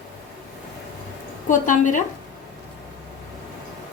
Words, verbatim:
कोथिंबीर